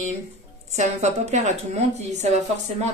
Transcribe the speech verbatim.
Et ça ne va pas plaire à tout le monde, et ça va forcément